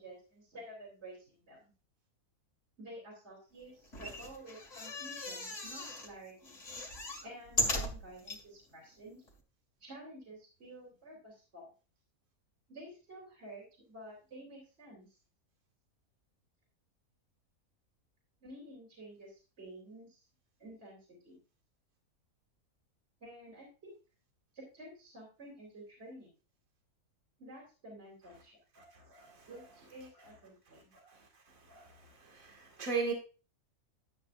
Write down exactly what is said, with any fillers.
challenges instead of embracing them. They associate struggle with confusion, not clarity. And when guidance is present, challenges feel purposeful. They still hurt, but they make sense. Meaning changes pain's intensity. And I think it turns suffering into training. That's the mental shift, which is a good thing. Training